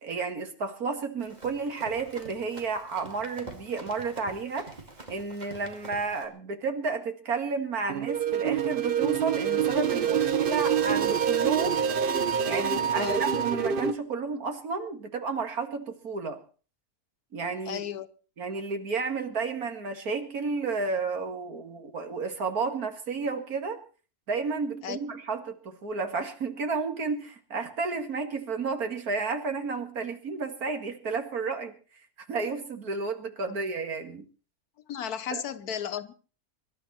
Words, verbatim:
يعني استخلصت من كل الحالات اللي هي ع- مرت بي مرت عليها، ان لما بتبدأ تتكلم مع الناس في الاخر بتوصل ان سبب المشكلة عند كلهم، يعني اغلبهم ما كانش كلهم اصلا، بتبقى مرحلة الطفولة. يعني ايوه. يعني اللي بيعمل دايما مشاكل آه، و- وإصابات نفسية وكده دايما بتكون ايوه مرحلة الطفولة. فعشان كده ممكن أختلف معاكي في النقطة دي شوية. عارفة إن إحنا مختلفين، بس عادي، اختلاف في الرأي لا يفسد للود قضية يعني. على حسب الأب